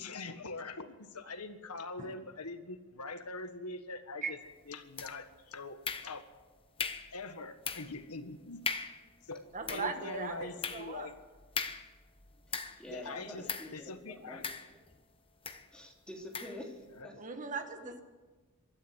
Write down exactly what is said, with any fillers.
anymore. So I didn't call them. I didn't write a resignation. I just did not show up ever again. So that's what I did. I didn't feel like. Yeah, I just disappeared. Disappeared. Mm-hmm. I just dis-